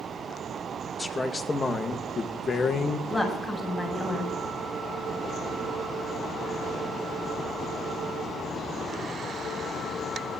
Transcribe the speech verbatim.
strikes the mind with varying bluff caught him by the arm.